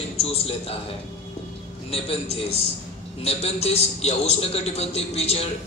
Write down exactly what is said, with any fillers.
चूस लेता है। नेपेंथिस नेपेंथिस या उष्णकटिबंधीय पिचर